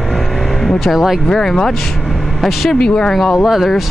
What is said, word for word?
which I like very much. I should be wearing all leathers,